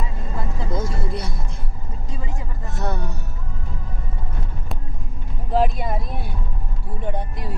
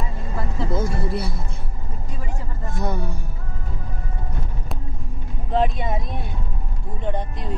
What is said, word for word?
बहुत बुरी हालत है, मिट्टी बड़ी जबरदस्त। हाँ, गाड़ियाँ आ रही हैं धूल उड़ाती हुई।